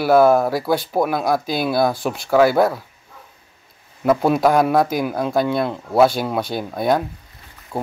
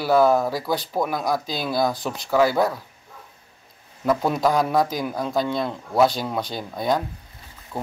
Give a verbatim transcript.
Uh, request po ng ating uh, subscriber. Napuntahan natin ang kanyang washing machine. Ayan.